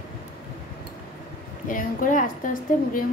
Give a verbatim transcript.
এরকম করে আস্তে আস্তে মুড়িয়ে